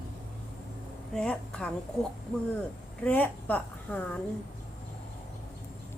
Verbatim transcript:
และขังคุกมืดและประหาร